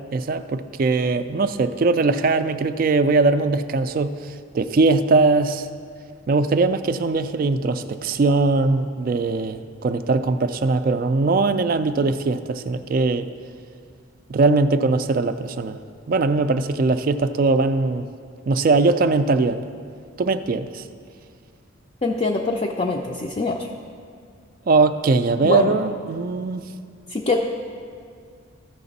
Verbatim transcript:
esa, porque, no sé, quiero relajarme, creo que voy a darme un descanso de fiestas. Me gustaría más que sea un viaje de introspección, de conectar con personas, pero no, no en el ámbito de fiestas, sino que realmente conocer a la persona. Bueno, a mí me parece que en las fiestas todo van, no sé, hay otra mentalidad. ¿Tú me entiendes? Te entiendo perfectamente, sí, señor. Ok, a ver. Bueno, mm, si quieres,